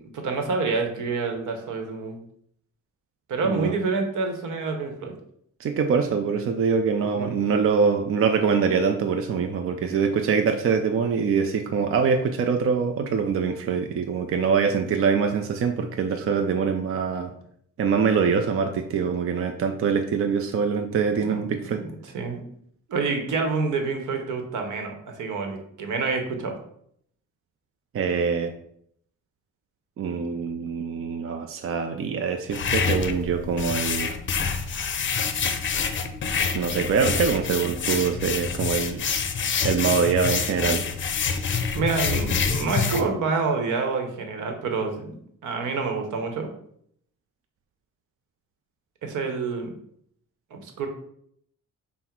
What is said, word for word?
Puta, no sabría describir al Dark Side of the Moon. Pero es muy No. diferente al sonido de Pink Floyd. Sí, que por eso, por eso te digo que no, no lo, no lo recomendaría tanto por eso mismo, porque si tú escuchas Dark Side of the Moon y decís como, ah, voy a escuchar otro, otro álbum de Pink Floyd, y como que no vaya a sentir la misma sensación porque el Dark Side of the Moon es más, es más melodioso, más artístico, como que no es tanto el estilo que usualmente tienen Pink Floyd. Sí. Oye, ¿qué álbum de Pink Floyd te gusta menos? Así como el que menos he escuchado. Eh, mm, no sabría decirte, según yo, como el... No sé cuál es el álbum, según tú, es como el, el más odiado en general. Mira, no es como el más odiado en general, pero a mí no me gusta mucho. Es el Obscure.